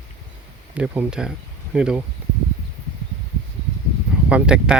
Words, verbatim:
เดี๋ยวผมจะให้ดูความแตกต่าง